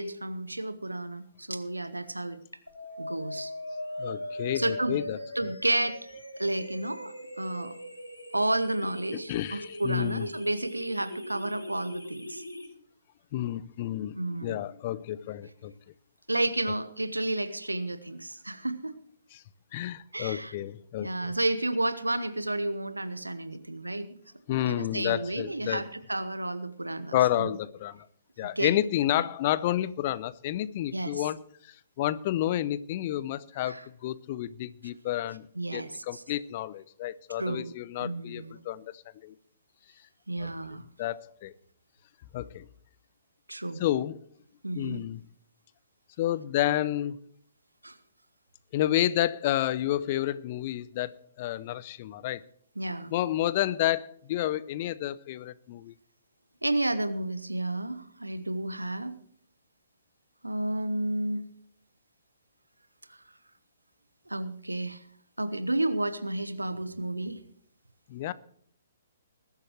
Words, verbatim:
It's from Shiva Purana. So yeah, that's how it goes. Okay, So okay, to that's to good. get like you know uh, all the knowledge of Purana, so Hmm. basically you have to cover up all the things. Hmm. Hmm. Mm. Yeah. Okay. Fine. Okay. Like you know, Okay. literally like Stranger Things. Okay. Yeah. Okay. So if you watch one episode, you won't understand anything, right? So in the Hmm. same That's way, it. you That have to cover all the or Puranas all the Puranas. to Yeah. get. Anything. Not not only Puranas. Anything. If you want Yes. want to know anything, you must have to go through it, dig deeper, and get the Yes. complete knowledge, right? So otherwise, True. you will not be able Mm. to understand anything. Okay. Yeah. That's great. Okay. True. So. Mm. Hmm. So then, in a way that uh, your favorite movie is that uh, Narashima, right? Yeah. More more than that, do you have any other favorite movie? Any other movies? Yeah, I do have. Um. Okay. Okay. Do you watch Mahesh Babu's movie? Yeah.